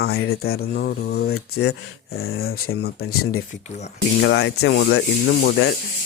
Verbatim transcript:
ആയിരത്തി അറുന്നൂറ് രൂപ വെച്ച് ക്ഷേമ പെൻഷൻ ലഭിക്കുക. തിങ്കളാഴ്ച മുതൽ ഇന്നു മുതൽ